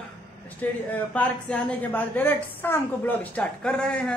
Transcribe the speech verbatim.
Stadium park से आने के बाद डायरेक्ट शाम को ब्लॉग स्टार्ट कर रहे हैं।